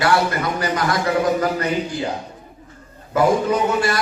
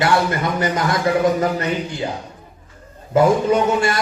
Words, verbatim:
काल में हमने महागठबंधन नहीं किया। बहुत लोगों ने